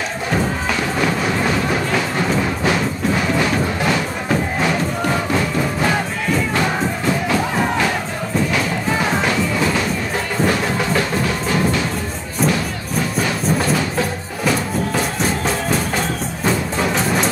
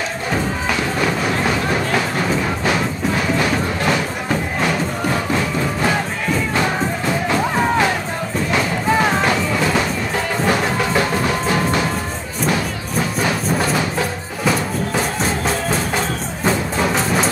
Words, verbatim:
(no speech)